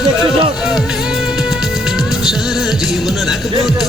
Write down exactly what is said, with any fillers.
সারা জীবন রাখবো।